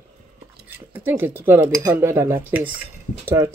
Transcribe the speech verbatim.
I think it's gonna be one hundred and at least thirty.